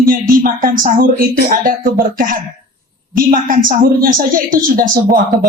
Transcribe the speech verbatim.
di makan sahur itu ada keberkahan. Dimakan sahurnya saja itu sudah sebuah keberkahan.